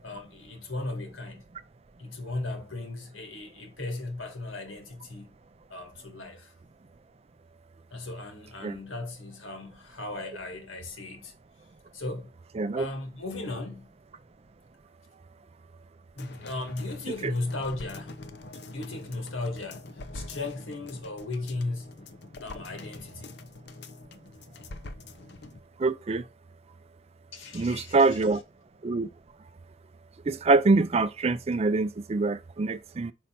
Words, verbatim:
Um, it's one of a kind. It's one that brings a, a, a person's personal identity um, to life. And so and Yeah, and that is um how I, I, I see it. So yeah, that, um moving on, um do you think okay. nostalgia do you think nostalgia strengthens or weakens um identity? Okay. Nostalgia. It's, I think it can strengthen identity by connecting.